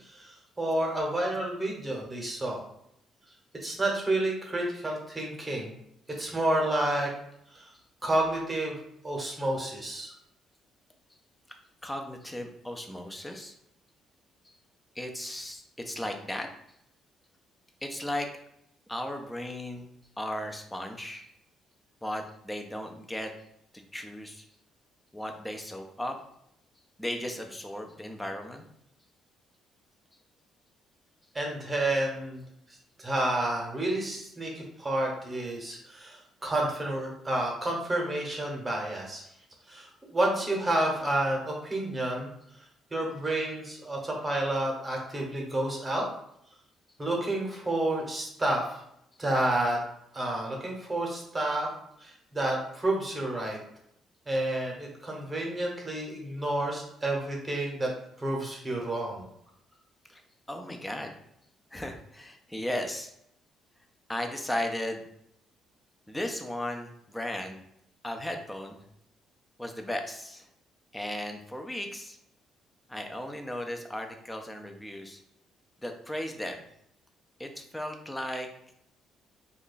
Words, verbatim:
or a viral video they saw. It's not really critical thinking, it's more like cognitive osmosis. Cognitive osmosis. It's it's like that. It's like our brain are sponge, but they don't get to choose what they soak up. They just absorb the environment. And then the really sneaky part is confirm, uh, confirmation bias. Once you have an opinion, your brain's autopilot actively goes out looking for stuff that uh, looking for stuff that proves you right, and it conveniently ignores everything that proves you wrong. Oh my god. Yes, I decided this one brand of headphone was the best. And for weeks, I only noticed articles and reviews that praised them. It felt like